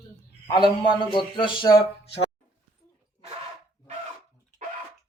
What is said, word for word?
আলম্মান গোত্রস্য